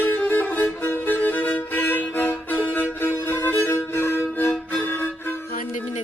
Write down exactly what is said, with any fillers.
(no speech)